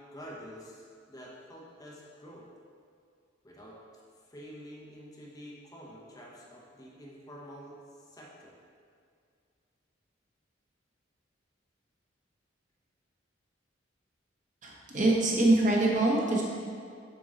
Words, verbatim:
guardians that help us grow, without falling into the common traps of the informal sector. It's incredible to